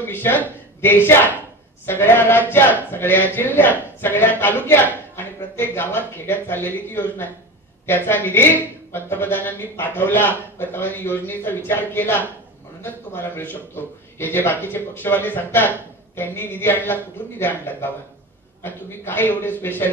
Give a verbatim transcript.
Mission देशात सगळ्या राज्यात, सगळ्या जिल्ह्यात, सगळ्या तालुक्यात आणि प्रत्येक गावात खेड्यात चाललेली ती योजना आहे. त्याचा निधी पंतप्रधानांनी पाठवला, पंतप्रधानांनी योजनेचा विचार केला म्हणूनच तुम्हाला मिळू शकतो. हे जे बाकीचे पक्षवाले सांगतात त्यांनी निधी आणला, कुठून निधी आणला बाबा, आणि तुम्ही काय एवढे स्पेशल